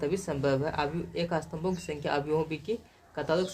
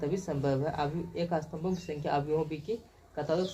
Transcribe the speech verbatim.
तभी संभव है अभी एक स्तंभों की संख्या अवयवों की कतारों